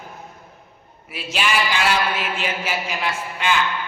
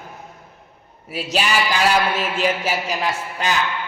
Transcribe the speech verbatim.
म्हणजे ज्या काळामध्ये देहत्याग केला असता